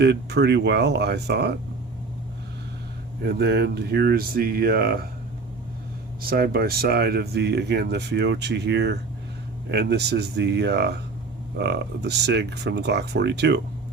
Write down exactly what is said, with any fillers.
did pretty well, I thought. And then here's the uh, side by side of the, again, the Fiocchi here, and this is the uh, uh, the SIG from the Glock forty-two.